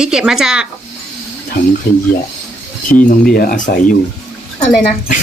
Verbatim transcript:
ที่เก็บมาจากถังขยะที่น้องเดียอาศัยอยู่อะไรนะ